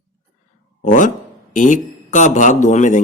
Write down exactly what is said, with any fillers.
और एक का भाग दो में देंगे